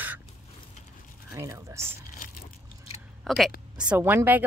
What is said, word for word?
I know this. Okay, so one bag of